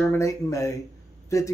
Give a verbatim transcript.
Germinate in May.